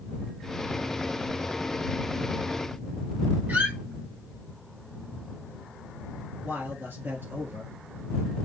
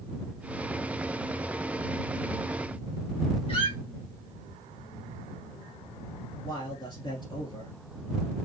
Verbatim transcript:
While thus bent over,